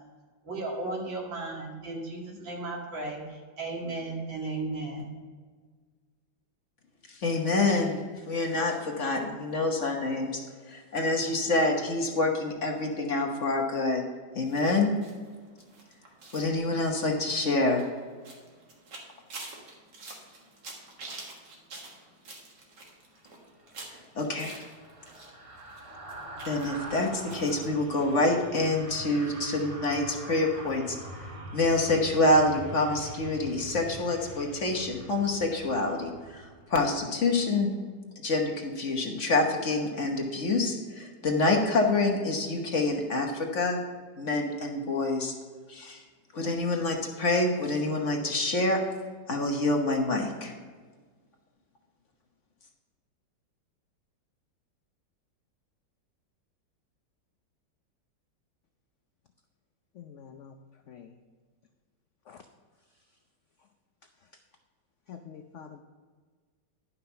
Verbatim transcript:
We are on your mind. In Jesus' name I pray. Amen and amen. Amen. We are not forgotten. He knows our names. And as you said, he's working everything out for our good. Amen. Would anyone else like to share? Okay. Then if that's the case, we will go right into tonight's prayer points. Male sexuality, promiscuity, sexual exploitation, homosexuality, prostitution, gender confusion, trafficking and abuse. The night covering is U K and Africa, men and boys. Would anyone like to pray? Would anyone like to share? I will yield my mic. Amen. I'll pray. Heavenly Father,